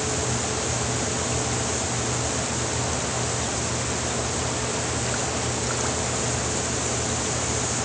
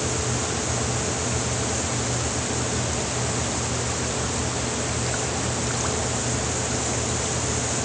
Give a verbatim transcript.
(no speech)